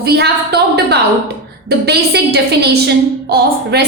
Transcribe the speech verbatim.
we have talked about the basic definition of